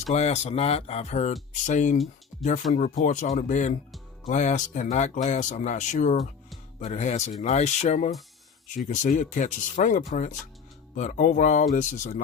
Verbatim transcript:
glass or not. I've heard, seen different reports on it being glass and not glass. I'm not sure, but it has a nice shimmer. As you can see, it catches fingerprints, but overall, this is a